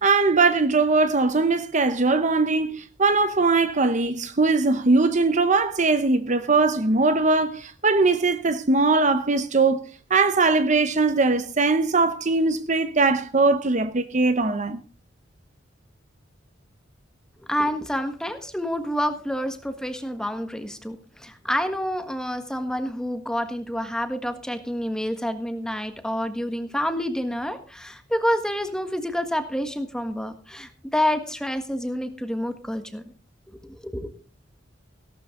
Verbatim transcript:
And but introverts also miss casual bonding. One of my colleagues, who is a huge introvert, says he prefers remote work but misses the small office jokes and celebrations. There is sense of team spirit that's hard to replicate online. And sometimes remote work blurs professional boundaries too. I know uh, someone who got into a habit of checking emails at midnight or during family dinner because there is no physical separation from work. That stress is unique to remote culture.